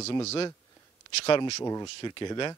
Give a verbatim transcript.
Hızımızı çıkarmış oluruz Türkiye'de.